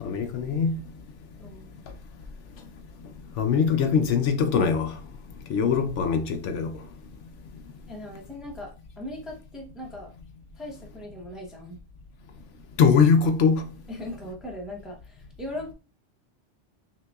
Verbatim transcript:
アメリカね、アメリカ逆に全然行ったことないわ。ヨーロッパはめっちゃ行ったけど。いやでも別になんかアメリカってなんか大した国でもないじゃん。どういうこと？え、なんかわかる？なんかヨーロッ